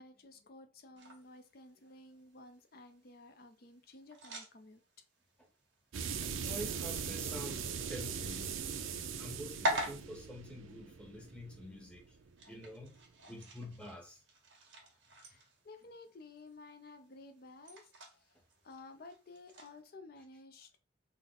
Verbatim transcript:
I just got some noise cancelling ones and they are a game changer for my commute. Noise cancelling sounds tempting. I'm mostly looking for something good for listening to music, you know, with good bass. Definitely, mine have great bass, uh, but they also managed.